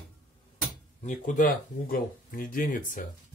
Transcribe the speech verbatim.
никуда угол не денется.